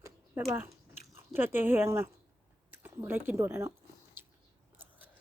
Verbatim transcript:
แบบว่าเจอเจแหงนะบ่ได้กินโดนแล้วเนาะ